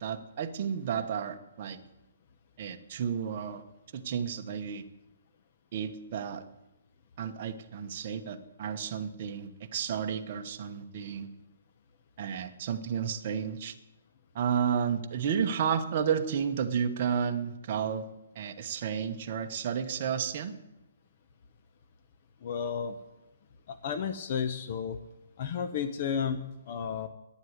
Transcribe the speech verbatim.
That I think that are like uh, two uh, two things that I eat that, and I can say that are something exotic or something uh, something strange. And do you have another thing that you can call uh, strange or exotic, Sebastian? Well, I I might say so. I have eaten uh,